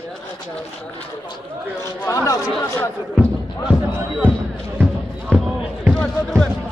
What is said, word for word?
Sandal,